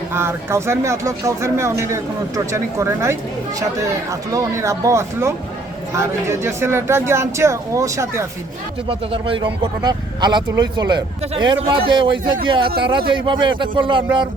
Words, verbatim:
আর কাউসার মেয়ে আসলো, কাউসার মেয়ে উনি কোনো টর্চারিং করে নাই, সাথে আসলো উনির আব্বাও আসলো, আর যে যে ছেলেটা যে আনছে ওর সাথে আসি রম ঘটনা আলাতুলই চলে। এর মাঝে ওইসে গিয়া তারা যে এইভাবে অ্যাটাক করলো আমরা